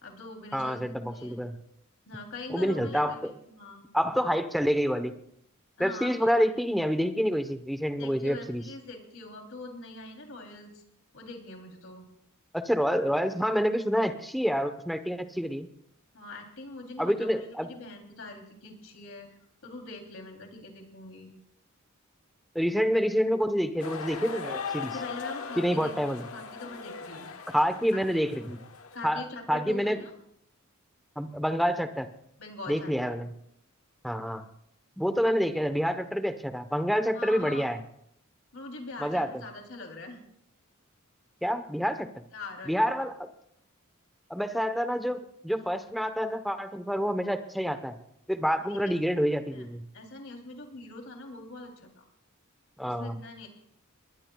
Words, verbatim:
अब तो वो भी नहीं हाँ चलता। सेटअप बॉक्स का हाँ, कहीं वो भी नहीं कहीं चलता मतलब अब। कभी। हाँ। अब तो हाइप चले गई वाली। वेब सीरीज हाँ, वगैरह देखती कि नहीं, अभी देखी कि नहीं कोई सी रिसेंट में कोई सी देखती हूँ, वेब वेब सीरीज? सीरीज देखती हूँ। अब तो वो नई आई ना, रॉयल्स, वो देखनी है मुझे तो। अच्छा रॉयल रॉयल्स, हाँ मैंने भी सुना है अच्छी है यार, उसमें एक्टिंग अच्छी करी है। हाँ, एक्टिंग मुझे नहीं अभी पता, तूने मुझे तो मेरी अब बहन बता रही थी कि अच्छी है। तो तू देख ले, मैंने कहा ठीक है देखूंगी। रिसेंट में रिसेंट में कौन सी देखी है, अभी कौन सी देखी है तूने इससे सीरीज? पहले मैं वो कि नहीं, खाकी बहुत टाइम देखी हो थी, गया। खाकी तो मैं देख रही हूँ। खाकी मैंने देख रखी। खा खाकी चैप्टर खाकी टू मैंने, है ना? अब बंगाल चट्टर बंगाल देख लिया है चैप्टर। मैंने। हाँ हाँ, वो तो मैंने देखा था। बिहार चट्टर भी अच्छा था, बंगाल चट्टर भी बढ़िया हाँ, है। पर मुझे बिहार मजा चैप्टर आता ज्यादा है। अच्छा लग रहा है। क्या बिहार चट्टर? यार अभी। बिहार वाला अब अब ऐसा आता है ना, जो जो फर्स्ट में आता है ना पार्ट पर, वो हमेशा अच्छा ही आता है, फिर बाद में नहीं, थोड़ा डिग्रेड हो ही ऐसा जाती नहीं है, चीजें। ऐसा नहीं है, उसमें जो हीरो था ना वो भी बहुत अच्छा था। उसमें हाँ इतना नहीं।